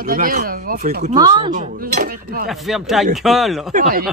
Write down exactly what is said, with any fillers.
Il faut écouter son nom. Ferme ta gueule.